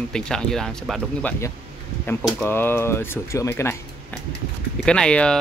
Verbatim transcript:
tình trạng như là em sẽ bán đúng như vậy nhé. Em không có sửa chữa mấy cái này. Thì cái này